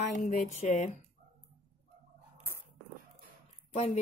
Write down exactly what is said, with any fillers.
Qua invece qua invece